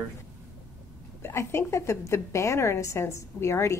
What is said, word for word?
I think that the, the banner, in a sense, we already